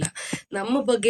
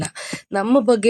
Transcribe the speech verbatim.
ನಮ್ಮ ಬಗ್ಗೆ